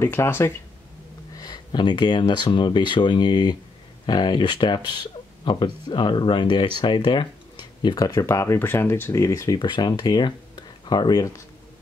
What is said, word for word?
the Classic, and again this one will be showing you uh, your steps up at, uh, around the outside there. You've got your battery percentage at eighty-three percent here, heart rate